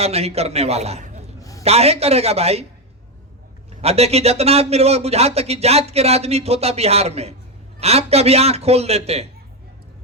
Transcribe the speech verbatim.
नहीं करने वाला है। काहे करेगा भाई? अब देखिए जितना आदमी बुझाता कि जात के राजनीति होता बिहार में, आपका भी आंख खोल देते हैं।